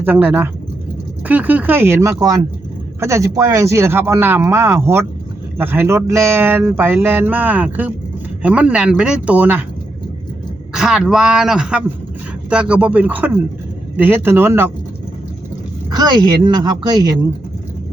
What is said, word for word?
จังไดนะคือคือเคยเห็นมาก่อนเขาจะสิปล่อยแวงซี่นะครับเอาน้ำมาหดแล้วให้รถแล่นไปแล่นมาคือให้มันแน่นไปในตัวนะคาดว่านะครับแต่ก็บ่เป็นคนได้เฮ็ดถนนดอกเคยเห็นนะครับเคยเห็น